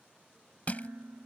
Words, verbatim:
(no speech)